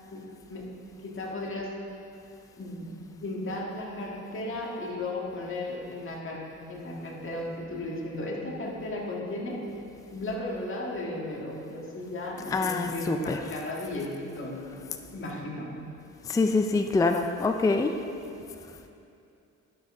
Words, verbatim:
quizá podrías pintar la cartera y luego poner en la, en la cartera un título diciendo esta cartera contiene bla bla bla de dinero. Eso ya ah, súper. Imagino. Sí, sí, sí, claro. Ok.